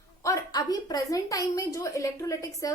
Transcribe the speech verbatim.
और अभी present time में जो इलेक्ट्रोलाइटिक सेल्स